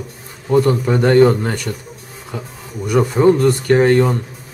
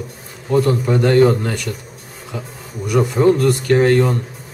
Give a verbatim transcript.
Вот он продает, значит, уже Фрунзенский район.